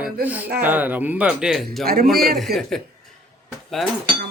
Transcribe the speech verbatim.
வந்து நல்லா ரொம்ப அப்படியே அருமையாக இருக்குது.